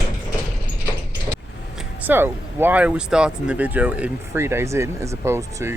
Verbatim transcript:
So, why are we starting the video in three days in as opposed to